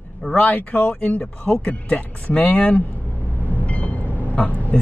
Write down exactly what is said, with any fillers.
Raikou in the Pokedex, man. Oh,